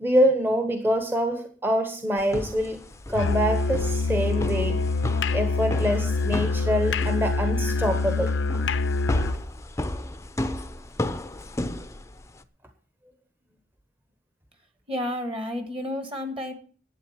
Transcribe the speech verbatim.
We'll know because of our smiles will come back the same way, effortless, natural, and unstoppable. Yeah, right. You know, sometimes.